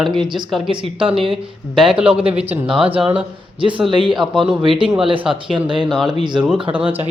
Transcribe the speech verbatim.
ਜਾਣਗੇ, ਜਿਸ ਕਰਕੇ ਸੀਟਾਂ ਨੇ ਬੈਕਲੌਗ ਦੇ ਵਿੱਚ ਨਾ ਜਾਣ, ਜਿਸ ਲਈ ਆਪਾਂ ਨੂੰ ਵੇਟਿੰਗ ਵਾਲੇ ਸਾਥੀਆਂ ਦੇ ਨਾਲ ਵੀ ਜ਼ਰੂਰ ਖੜਨਾ ਚਾਹੀਦਾ।